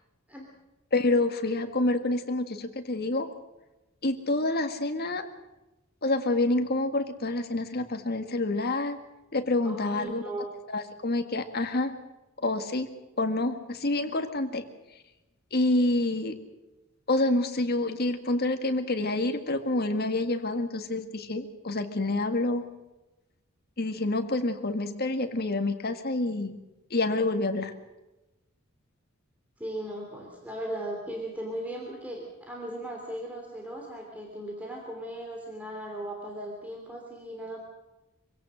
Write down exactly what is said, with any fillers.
Pero fui a comer con este muchacho que te digo, y toda la cena, o sea, fue bien incómodo porque toda la cena se la pasó en el celular, le preguntaba algo y me contestaba así como de que, ajá, o sí, o no, así bien cortante. Y, o sea, no sé, yo llegué al punto en el que me quería ir, pero como él me había llevado, entonces dije, o sea, ¿quién le habló? Y dije, no, pues mejor me espero ya que me lleve a mi casa y, y ya no le volví a hablar. Sí, no, pues la verdad que hiciste muy bien porque a mí se me hace grosero, o sea, que te inviten a comer o cenar o a pasar tiempo así, nada